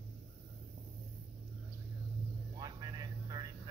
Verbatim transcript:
One minute, thirty seconds.